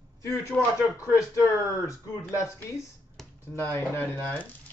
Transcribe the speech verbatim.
Future Watch of Krister Gudlevskis to nine ninety-nine.